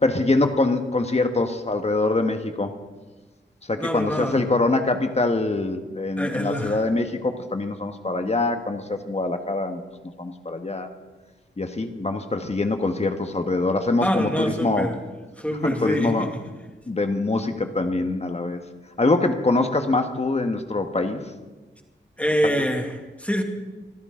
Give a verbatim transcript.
persiguiendo con- conciertos alrededor de México. O sea que No, cuando se hace el no. Corona Capital en, en la Ciudad de México, pues también nos vamos para allá. Cuando se hace en Guadalajara, pues nos vamos para allá. Y así vamos persiguiendo conciertos alrededor. Hacemos Ah, no, como no, súper, turismo, súper, turismo sí. de música también a la vez. ¿Algo que conozcas más tú de nuestro país? ¿A qué? Eh, sí,